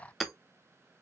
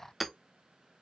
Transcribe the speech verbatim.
(no speech)